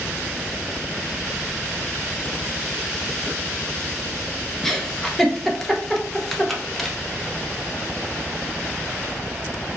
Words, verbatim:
(no speech)